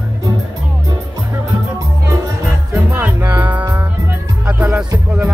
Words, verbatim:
Semana hasta las cinco de la